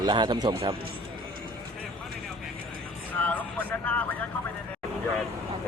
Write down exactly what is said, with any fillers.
แล้วฮะท่านผู้ชมครับรบกวนด้านหน้าขออนุญาตเข้าไปใน